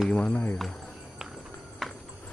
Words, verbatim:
Gimana gitu.